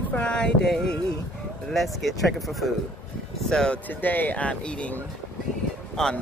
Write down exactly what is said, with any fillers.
Friday. Let's get trekking for food. So today I'm eating on